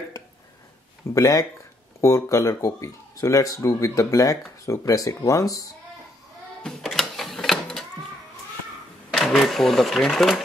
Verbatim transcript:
black or color copy. So let's do with the black. So press it once, wait for the printer.